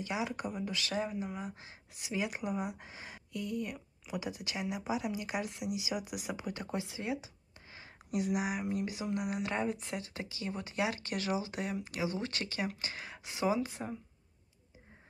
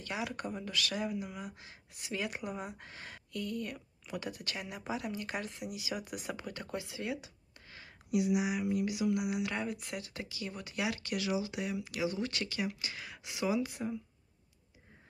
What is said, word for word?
яркого, душевного, светлого. И вот эта чайная пара, мне кажется, несет за собой такой свет. Не знаю, мне безумно она нравится. Это такие вот яркие желтые лучики солнца.